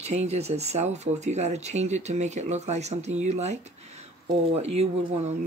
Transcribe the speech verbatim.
changes itself, or if you got to change it to make it look like something you like or what you would want to